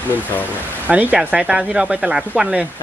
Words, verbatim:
หมื่นสองอันนี้จากสายตาที่เราไปตลาดทุกวันเลย